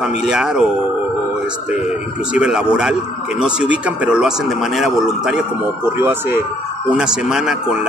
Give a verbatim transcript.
familiar o, o este, inclusive laboral, que no se ubican, pero lo hacen de manera voluntaria, como ocurrió hace una semana con la